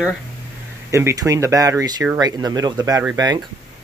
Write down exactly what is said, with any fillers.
in between the batteries here, right in the middle of the battery bank.